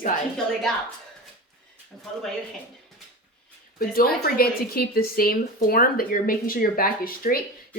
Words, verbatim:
You keep your leg out and follow by your hand. But Let's don't forget to keep the same form that you're making sure your back is straight.